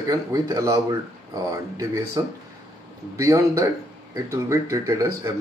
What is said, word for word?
with allowable uh, deviation. Beyond that, it will be treated as abnormal.